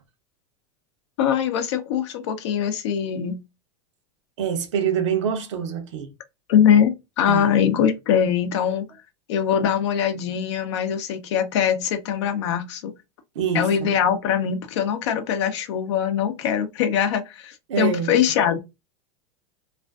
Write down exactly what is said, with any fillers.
Ai, você curte um pouquinho esse, É, esse período é bem gostoso aqui. né? É. Ai, gostei. Então, eu vou dar uma olhadinha, mas eu sei que até de setembro a março é o Isso. ideal para mim, porque eu não quero pegar chuva, não quero pegar tempo É. fechado.